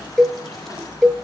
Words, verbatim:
(no speech)